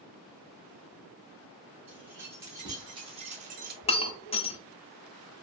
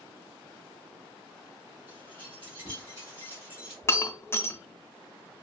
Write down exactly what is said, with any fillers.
(no speech)